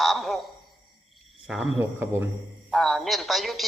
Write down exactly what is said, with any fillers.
สามหกสามหกครับผมอ่าเน้นไปอยู่ที่